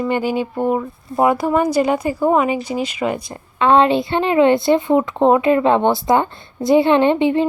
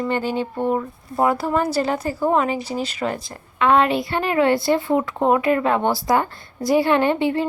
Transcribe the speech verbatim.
মেদিনীপুর, বর্ধমান জেলা থেকেও অনেক জিনিস রয়েছে। আর এখানে রয়েছে ফুড কোর্টের ব্যবস্থা, যেখানে বিভিন্ন